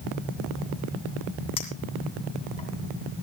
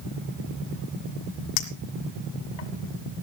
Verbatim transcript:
(no speech)